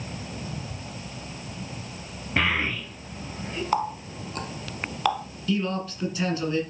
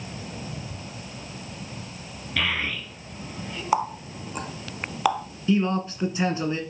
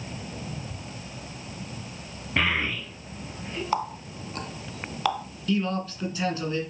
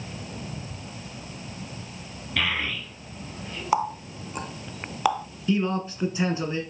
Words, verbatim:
He locks the tent a little.